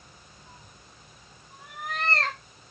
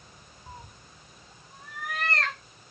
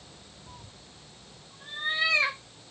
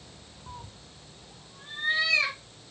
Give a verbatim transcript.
(no speech)